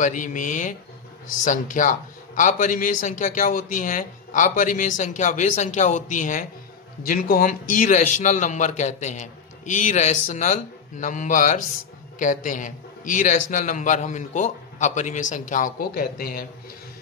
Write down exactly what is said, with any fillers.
अपरिमेय संख्या। अपरिमेय संख्या क्या होती हैं? अपरिमेय संख्या वे संख्या होती हैं जिनको हम इरेशनल नंबर कहते हैं। इरेशनल नंबर्स कहते हैं। इरेशनल नंबर हम इनको अपरिमेय संख्याओं को कहते हैं।